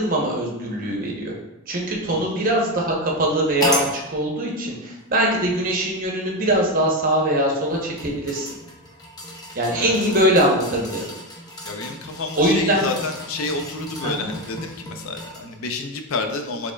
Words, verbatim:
kırmama özgürlüğü veriyor. Çünkü tonu biraz daha kapalı veya açık olduğu için belki de güneşin yönünü biraz daha sağa veya sola çekebilirsin. Yani en iyi böyle anlatabilirim. Ya benim kafamda o yüzden... zaten şey oturdu böyle, hani dedim ki mesela hani beşinci perde normal